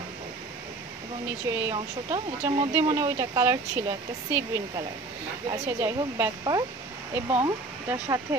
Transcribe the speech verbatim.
এবং নিচের এই অংশটা, এটার মধ্যে মনে ওইটা কালার ছিল একটা সি গ্রিন কালার। আচ্ছা যাই হোক, ব্যাক পার্ট এবং এটার সাথে